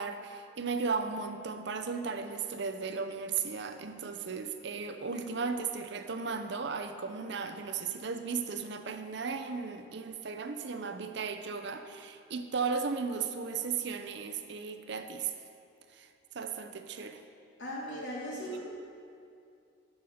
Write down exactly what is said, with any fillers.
y me ayuda un montón para soltar el estrés de la universidad. Entonces eh, últimamente estoy retomando, hay como una, yo no sé si la has visto, es una página en Instagram, se llama Vitae Yoga, y todos los domingos sube sesiones eh, gratis. Está bastante chévere. Ah, mira, yo sí